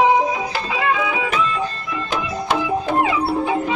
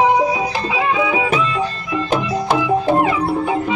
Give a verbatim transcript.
(no speech)